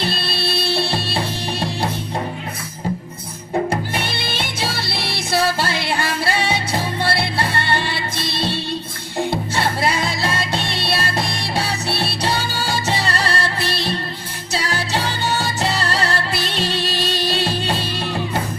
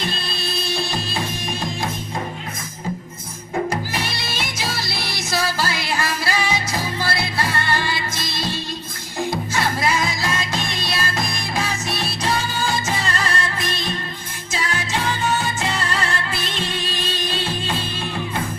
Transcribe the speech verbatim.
মিলি Julie সবাই আমরা ঝুমুর নাচি, আমরা লাগি আদিবাসী জনজাতি, যা জনজাতি।